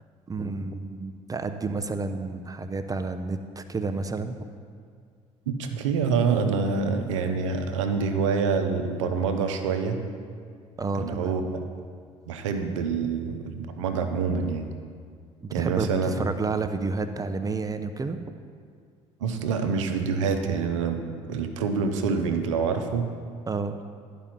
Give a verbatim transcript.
مم، تأدي مثلا حاجات على النت كده مثلا. في اه انا يعني عندي هواية البرمجة شوية، اه اللي تمام. هو بحب ال- البرمجة عموما يعني. يعني بتحب مثلا، بتتفرج لها على فيديوهات تعليمية يعني وكده؟ بص لا مش فيديوهات، يعني انا البروبلم سولفينج لو عارفه. اه